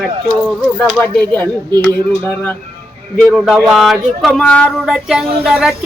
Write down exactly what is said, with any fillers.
చోరుడవది వీరుడర వీరుడవాది కుమారుడ చందర